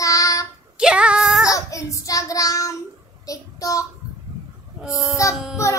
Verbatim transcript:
क्या सब Instagram TikTok सब पर